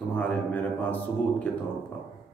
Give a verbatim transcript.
तुम्हारे मेरे पास सबूत के तौर पर।